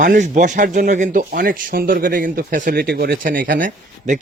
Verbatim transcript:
মানুষ বসার জন্য কিন্তু অনেক সুন্দর করে কিন্তু ফ্যাসিলিটি করেছেন এখানে।